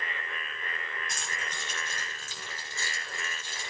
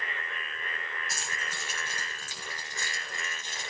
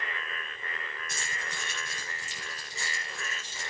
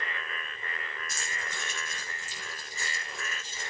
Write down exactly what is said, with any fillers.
(no speech)